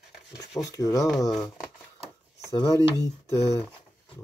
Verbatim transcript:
Donc, je pense que là, euh, ça va aller vite.